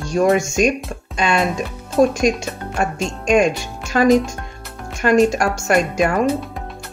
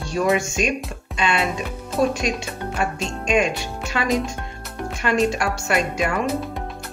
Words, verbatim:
your zip and put it at the edge. Turn it, turn it upside down